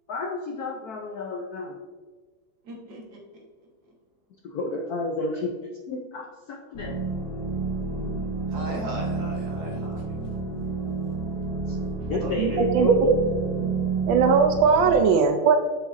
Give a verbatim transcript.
Why does she talk about me all the time? She rolled her eyes at you. I'm something. Hi, hi, hi, hi, hi. This baby. And the whole squad in here. What?